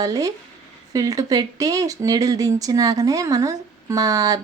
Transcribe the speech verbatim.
ఫిల్ట్ పెట్టి నీడిల్ దించినాకనే మనం మా